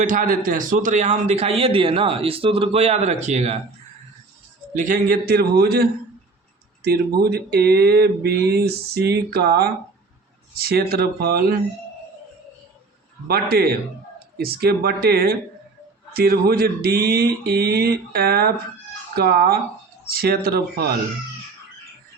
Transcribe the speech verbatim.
बैठा देते हैं। सूत्र यहाँ हम दिखाइए दिए ना, इस सूत्र को याद रखिएगा। लिखेंगे त्रिभुज त्रिभुज ए बी सी का क्षेत्रफल बटे इसके बटे त्रिभुज डी ई एफ का क्षेत्रफल।